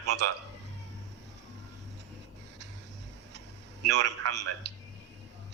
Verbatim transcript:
مطر. نور محمد.